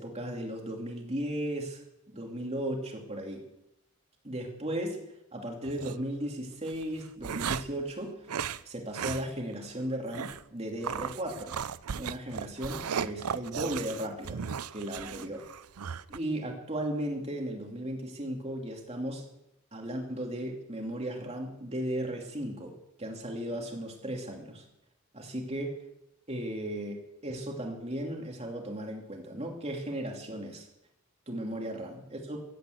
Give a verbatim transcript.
épocas de los dos mil diez, dos mil ocho, por ahí. Después, a partir del dos mil dieciséis, dos mil dieciocho, se pasó a la generación de RAM de D D R cuatro, una generación que es el doble de rápida que la anterior. Y actualmente, en el dos mil veinticinco, ya estamos hablando de memorias RAM D D R cinco, que han salido hace unos tres años. Así que eh, eso también es algo a tomar en cuenta, ¿no? ¿Qué generación es tu memoria RAM? Eso